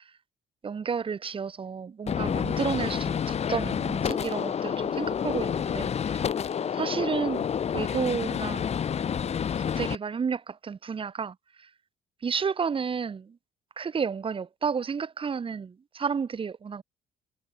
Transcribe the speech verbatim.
연결을 지어서 뭔가 만들어낼 수 있는 장점이 이런 것들을 좀 생각하고 있는데, 사실은 외고나 국제개발협력 같은 분야가 미술과는 크게 연관이 없다고 생각하는 사람들이 워낙